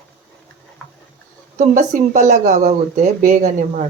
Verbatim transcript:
ತುಂಬ ಸಿಂಪಲ್ಲಾಗಿ ಆಗೋಗುತ್ತೆ, ಬೇಗನೆ ಮಾಡಿ.